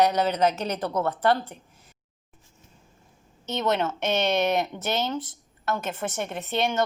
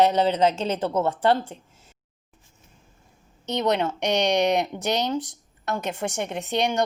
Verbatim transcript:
la verdad que le tocó bastante. Y bueno, eh, James, aunque fuese creciendo,